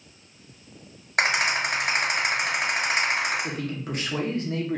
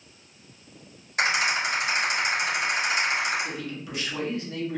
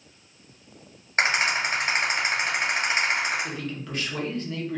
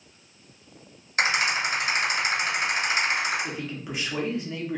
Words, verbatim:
If he could persuade his neighbors